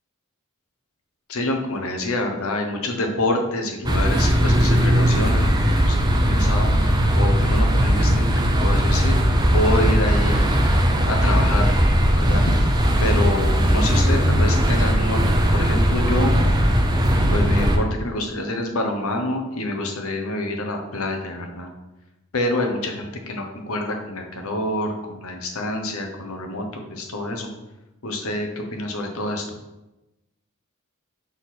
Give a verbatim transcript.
Sí, yo como le decía, ¿verdad? Hay muchos deportes y lugares pues, que se relacionan con lo que usted pensaba, o que uno puede investigar, o decir, o ir ahí a, a trabajar, ¿verdad? Pero no sé usted, tal vez tenga algún otro. Por ejemplo, yo, pues mi deporte que me gustaría hacer es balonmano y me gustaría irme a vivir a la playa, ¿verdad? Pero hay mucha gente que no concuerda con el calor, con la distancia, con lo remoto que es todo eso. ¿Usted qué opina sobre todo esto?